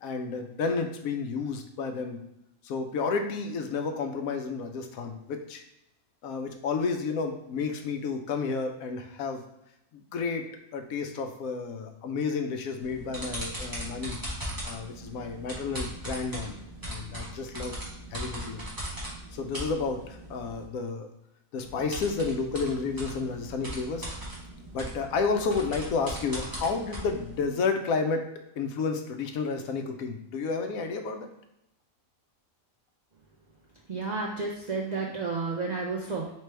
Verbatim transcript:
and then it's being used by them. So purity is never compromised in Rajasthan, which uh, which always you know makes me to come here and have great uh, taste of uh, amazing dishes made by my uh, nani, uh, which is my maternal grandmom, and I just love having it here. So this is about uh, the the spices and local ingredients and Rajasthani flavors. But uh, I also would like to ask you, how did the desert climate influence traditional Rajasthani cooking? Do you have any idea about that? Yeah, I've just said that uh, when I was talking.